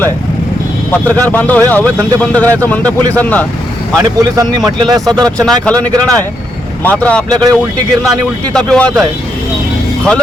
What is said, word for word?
पत्रकार बांधव हे अवैध धंदे बंद करायचं म्हणतं पोलिसांना, आणि पोलिसांनी म्हटलेलं आहे सदरक्षण आहे, खलनिग्रहण आहे, मात्र आपल्याकडे उलटी गिरणं आणि उलटी तापी वाहत आहे.